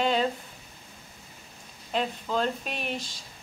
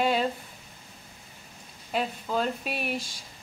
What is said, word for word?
F F for fish.